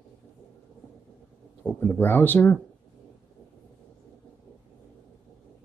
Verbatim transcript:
Open the browser.